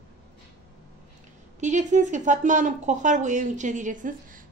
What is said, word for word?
Diyeceksiniz ki Fatma Hanım kokar bu evin içine diyeceksiniz.